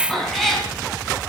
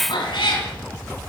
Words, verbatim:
(no speech)